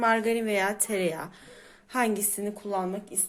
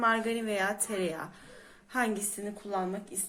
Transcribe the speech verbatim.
margarin veya tereyağı hangisini kullanmak isterseniz